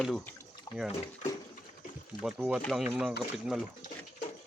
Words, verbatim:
Malo. Yan. Buwat-buwat lang yung mga kapitmalo.